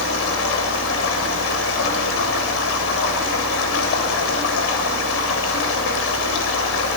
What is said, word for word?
(no speech)